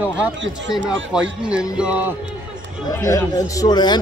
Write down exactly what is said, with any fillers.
Hopkins came out fighting and, uh, and, and sort of ended.